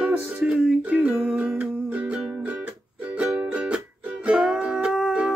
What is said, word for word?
close to you.